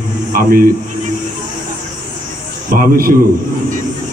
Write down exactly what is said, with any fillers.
আমি ভাবিছিলো